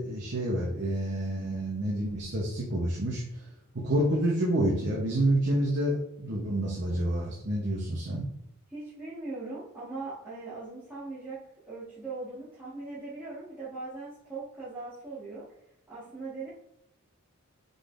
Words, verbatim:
şey var, ee, ne diyeyim, istatistik oluşmuş. Bu korkutucu boyut ya. Bizim ülkemizde durum nasıl acaba? Ne diyorsun sen? Hiç bilmiyorum ama e, azımsanmayacak ölçüde olduğunu tahmin edebiliyorum. Bir de bazen stalk kazası oluyor. Aslında dedim